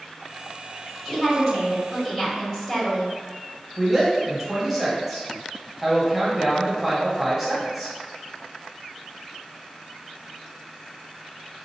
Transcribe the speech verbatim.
He hesitated, looking at him steadily. We live in twenty seconds. I will count down the final five seconds.